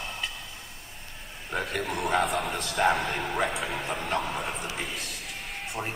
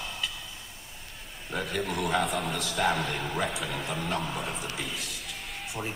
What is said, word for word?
Let him who hath understanding reckon the number of the beast.